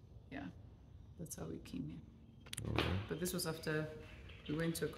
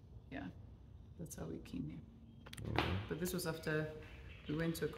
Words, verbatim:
Yeah, that's how we came here. Okay. But this was after we went to a